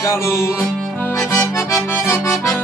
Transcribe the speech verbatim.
calor.